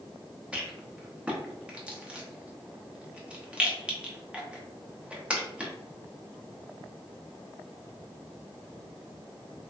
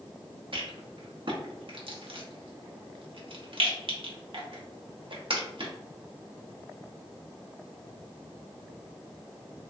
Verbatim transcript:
(no speech)